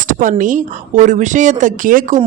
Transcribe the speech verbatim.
பண்ணி ஒரு விஷயத்தை கேட்கும்